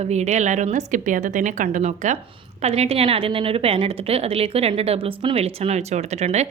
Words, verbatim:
Video എല്ലാവരും ഒന്ന് skip ചെയ്യാതെ തന്നെ കണ്ടു നോക്കുക. അപ്പോൾ അതിനായിട്ട് ഞാൻ ആദ്യം തന്നെ ഒരു പാൻ എടുത്തിട്ട് അതിലേക്ക് രണ്ട് ടേബിൾ സ്പൂൺ വെളിച്ചെണ്ണ ഒഴിച്ച് കൊടുത്തിട്ടുണ്ട്.